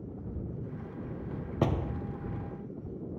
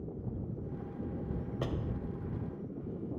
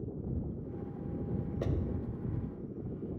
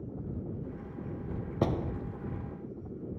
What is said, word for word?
(no speech)